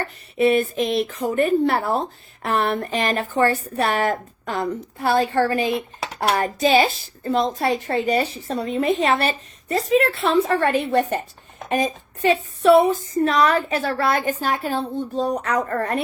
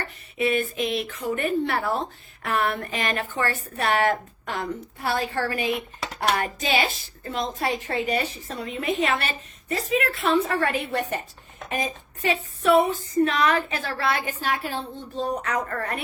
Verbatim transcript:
is a coated metal, um, and of course the um, polycarbonate uh, dish, multi-tray dish, some of you may have it. This feeder comes already with it, and it fits so snug as a rug. It's not going to blow out or anything.